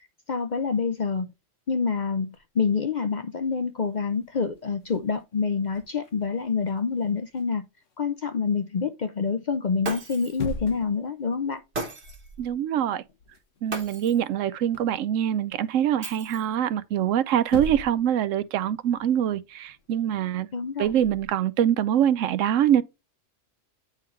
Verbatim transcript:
so với là bây giờ. Nhưng mà mình nghĩ là bạn vẫn nên cố gắng thử, ờ, chủ động mình nói chuyện với lại người đó một lần nữa xem nào. Quan trọng là mình phải biết được là đối phương của mình đang suy nghĩ như thế nào nữa, đúng không bạn? Đúng rồi. Ừm, mình ghi nhận lời khuyên của bạn nha, mình cảm thấy rất là hay ho á. Mặc dù á, tha thứ hay không đó là lựa chọn của mỗi người, nhưng mà Đúng bởi rồi. vì mình còn tin vào mối quan hệ đó nên